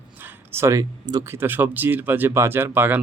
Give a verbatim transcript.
sorry দুঃখিত সবজির বা যে বাজার বাগান